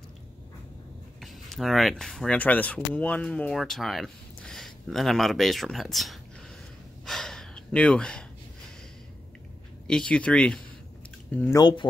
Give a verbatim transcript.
Alright, we're gonna try this one more time. And then I'm out of bass drum heads. New E Q three, no port.